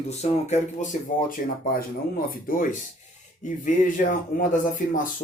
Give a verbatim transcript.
Eu quero que você volte aí na página cento e noventa e dois e veja uma das afirmações